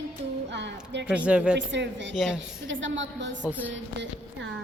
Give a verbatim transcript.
to uh, they're preserve trying to it. preserve it. Yes. Because the mothballs also could uh,